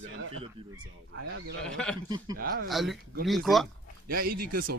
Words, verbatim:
Sie haben viele Bibeln zu Hause. Ah ja, genau. Ja, ah, lui, lui quoi? Ja, Edike so.